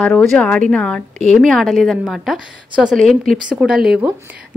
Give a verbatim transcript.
ఆ రోజు ఆడిన ఏమీ ఆడలేదన్నమాట. సో అసలు ఏం క్లిప్స్ కూడా లేవు.